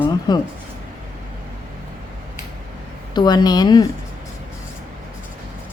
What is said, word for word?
หกตัวเน้น